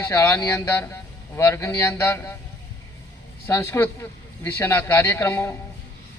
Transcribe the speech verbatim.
શાળાની અંદર વર્ગની અંદર સંસ્કૃત વિશેના કાર્યક્રમો